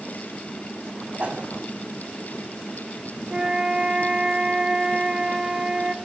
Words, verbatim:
(no speech)